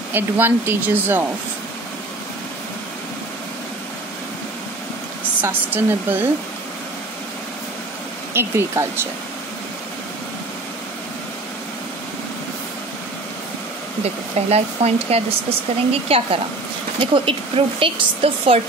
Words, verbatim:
advantages of sustainable agriculture. देखो पहला एक पॉइंट क्या डिस्कस करेंगे, क्या करा, देखो इट प्रोटेक्ट्स द फर्ट